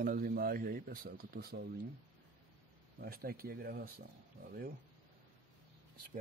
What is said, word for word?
Nas imagens aí, pessoal, que eu tô sozinho, mas tá aqui a gravação. Valeu?